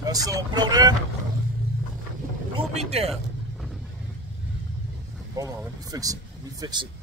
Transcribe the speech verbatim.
Got some pro there. Blew me down. Hold on, let me fix it. Let me fix it.